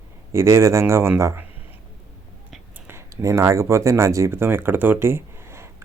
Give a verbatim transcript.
ఇదే విధంగా ఉందా? నేను ఆగిపోతే నా జీవితం ఇక్కడితోటి